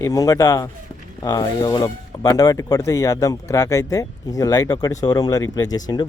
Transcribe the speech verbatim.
ఈ ముంగట బండ బట్టి కొడితే ఈ అద్దం క్రాక్ అయితే ఈ లైట్ ఒక్కటి షోరూంలో రీప్లేస్ చేసిండు.